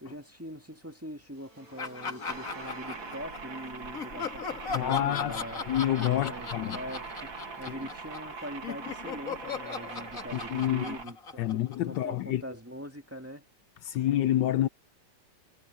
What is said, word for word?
Eu já assisti, não sei se você chegou a acompanhar o YouTube do Bitoff, ele... Ah, sim, eu gosto também. É, mas ele tinha uma qualidade excelente, né? É muito top. Muitas músicas, né? Sim, ele mora no